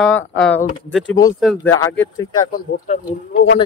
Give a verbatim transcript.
যেটি বলছেন যে আগের থেকে এখন ভুট্টার মূল্য অনেক